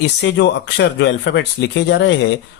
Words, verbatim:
इससे जो अक्षर जो अल्फाबेट्स लिखे जा रहे हैं